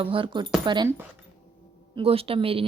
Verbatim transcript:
ব্যবহার করতে পারেন। গোশটা মেরিনেট